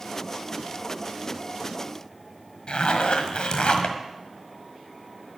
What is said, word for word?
(no speech)